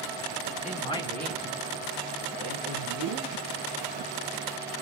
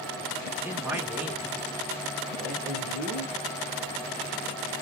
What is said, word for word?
In my name. And you?